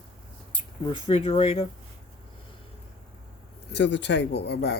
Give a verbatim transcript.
refrigerator to the table about